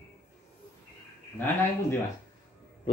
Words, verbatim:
Nggak ada yang pun, Mas.